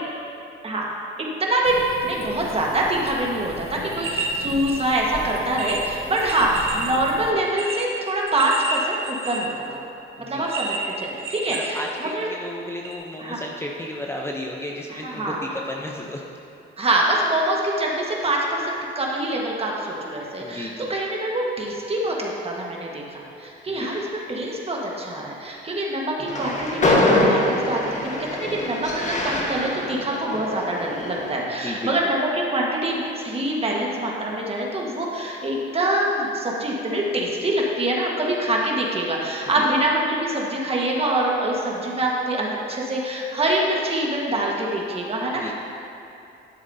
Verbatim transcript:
हाँ, इतना भी नहीं, बहुत ज़्यादा तीखा भी नहीं होता था कि कोई सूसा ऐसा करता रहे, बट हाँ, नॉर्मल लेवल से थोड़ा पाँच परसेंट ऊपर होता था। मतलब आप समझ के चलिए, ठीक है? आजकल के मगर लोगों के लिए तो वो मोमोज हाँ, एंड चटनी के बराबर ही हो गया जिसमें उनको हाँ। तीखापन महसूस हो। हाँ, बस मोमोज़ की चटनी से पाँच परसेंट कम ही लेवल का आप सोचो वैसे। जी, तो जी। कहीं न कहीं वो टेस्टी बहुत लगता था, मैंने देखा है, कि यार इसमें टेस्ट बहुत अच्छा आ रहा है। क्योंकि नमक की क्वांटिटी भी हम लोग बैलेंस डालते थे। कहते हैं ना कि नमक अगर कम डले तो तीखा तो बहुत ज़्यादा डल लगता है। जी, मगर बिल्कुल। नमक की क्वांटिटी एकदम सही बैलेंस मात्रा में जाए तो वो एकदम सब्ज़ी इतनी टेस्टी लगती है ना, आप कभी खा के देखिएगा। आप जी। बिना नमक की सब्ज़ी खाइएगा और इस सब्ज़ी में आप ते अच्छे से हरी मिर्ची इवन डाल के देखिएगा, है ना? जी।